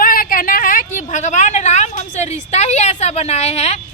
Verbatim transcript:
का कहना है कि भगवान राम हमसे रिश्ता ही ऐसा बनाए हैं